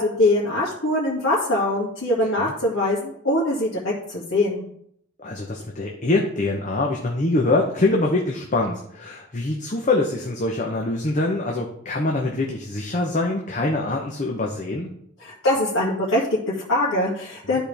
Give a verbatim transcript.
D N A-Spuren im Wasser, um Tiere nachzuweisen, ohne sie direkt zu sehen. Also das mit der Erd-D N A habe ich noch nie gehört, klingt aber wirklich spannend. Wie zuverlässig sind solche Analysen denn? Also kann man damit wirklich sicher sein, keine Arten zu übersehen? Das ist eine berechtigte Frage, denn